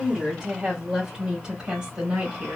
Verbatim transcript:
To have left me to pass the night here.